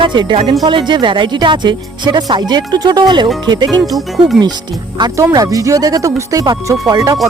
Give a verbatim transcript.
আছে ড্রাগন ফলের যে ভ্যারাইটিটা আছে সেটা সাইজে একটু ছোট হলেও খেতে কিন্তু খুব মিষ্টি। আর তোমরা ভিডিও দেখে তো বুঝতেই পারছো ফলটা কত